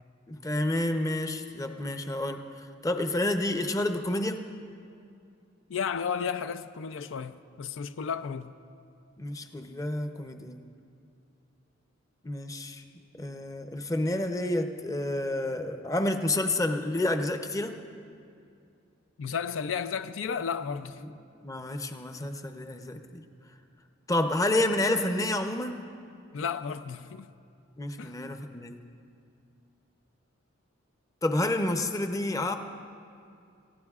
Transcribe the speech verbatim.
تمام ماشي، طب ماشي هقول. طب الفنانة دي اتشهرت بالكوميديا؟ يعني اه ليها حاجات في الكوميديا شويه بس مش كلها كوميديا. مش كلها كوميديا. ماشي. آه الفنانة ديت آه عملت مسلسل ليه أجزاء كتيرة؟ مسلسل ليه اجزاء كتيره؟ لا برضه. ما عملتش مسلسل ليه أجزاء كتير. طب هل هي من عيلة فنية عموما؟ لا برضه. مش من عيلة فنية. طب هل الممثلة دي عرب؟